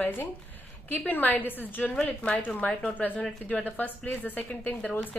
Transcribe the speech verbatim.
Keep in mind, this is general. It might or might not resonate with you at the first place. The second thing, the roles can